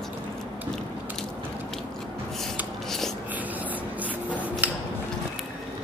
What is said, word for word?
(no speech)